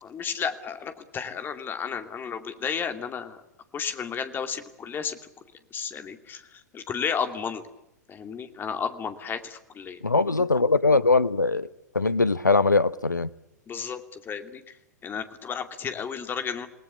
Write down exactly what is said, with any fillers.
مش لا انا كنت ح- انا لا انا انا لو بايديا ان انا اخش في المجال ده واسيب الكليه اسيب الكليه، بس يعني الكليه اضمن لي، فاهمني؟ انا اضمن حياتي في الكليه. ما هو بالظبط انا بقول لك، انا اللي هو ال- تمد بالحياه العمليه اكتر يعني. بالظبط، فاهمني؟ يعني انا كنت بلعب كتير قوي لدرجه ان